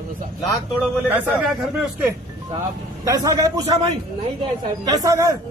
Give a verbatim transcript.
लाख तोड़ो बोले कैसा गया घर में उसके साहब? कैसा गए पूछा भाई? नहीं गए साहब। कैसा गए?